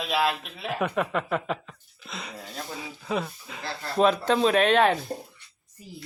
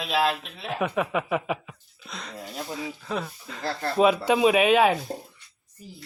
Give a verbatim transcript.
ยากินแล้วเนี่ยคนปวดตะมือได้ได้